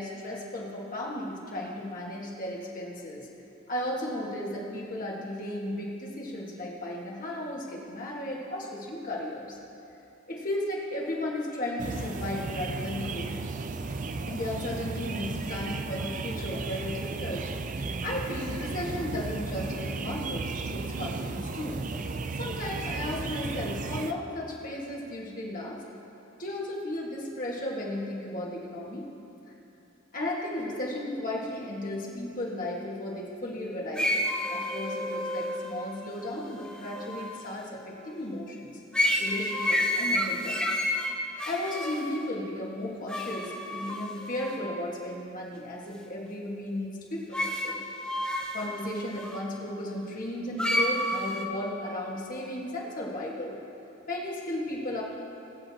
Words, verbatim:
stressful for families trying to manage their expenses. I also noticed that people are delaying big decisions like buying a house, getting married, or switching careers. It feels like everyone is trying to survive rather than live. India certainly needs planning for the future of their leaders. I feel recession doesn't just hit households, it's confidence too. Sometimes I ask myself how long such phases usually last. Do you also feel this pressure when you think about the economy? And I think recession quietly enters people's life before they fully realize it. At first it looks like a small slowdown, but gradually it starts affecting emotions, relationships, and mental health. I've also seen people become more cautious and even fearful about spending money as if every rupee needs to be protected. Conversation that once focused on dreams and growth now revolve around savings and survival. Many skilled people are